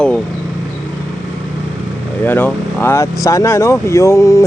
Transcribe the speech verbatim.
Ayan o. At sana no, yung